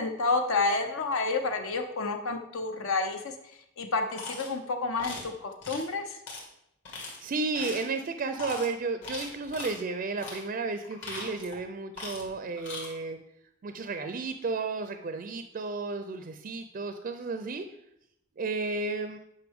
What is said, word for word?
intentado traerlos a ellos para que ellos conozcan tus raíces y participen un poco más en tus costumbres? Sí, en este caso, a ver, yo, yo incluso les llevé, la primera vez que fui, les llevé mucho, eh, muchos regalitos, recuerditos, dulcecitos, cosas así. Eh,